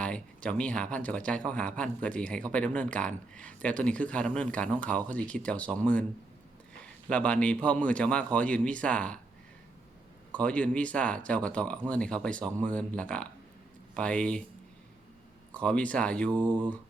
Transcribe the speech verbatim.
เจ้ามีห้าพันเจ้าก็จ่ายเขาห้าพันเพื่อที่ให้เขาไปดำเนินการแต่ตัวนี้คือค่าดำเนินการของเขาเขาสิคิดเจ้า สองหมื่น แล้วบัดนี้พอมื้อเจ้ามาขอยื่นวีซ่าขอยื่นวีซ่าเจ้าก็ต้องเอาเงินให้เขาไป สองหมื่น แล้วก็ไปขอวีซ่าอยู่